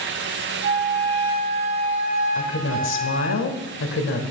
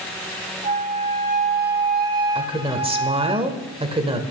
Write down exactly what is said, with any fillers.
I could not smile, I could not